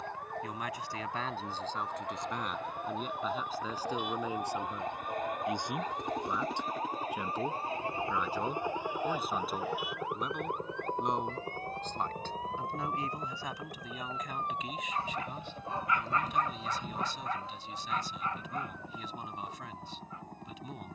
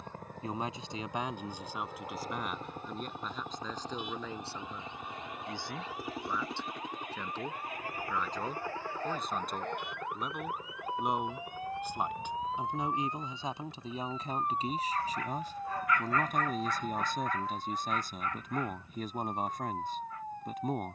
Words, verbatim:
Your Majesty abandons yourself to despair, and yet perhaps there still remains some hope. Easy, flat, gentle, gradual, horizontal, level, low, slight. And no evil has happened to the young Count de Guiche, she asked. For not only is he our servant, as you say, sir, but more, he is one of our friends. But more,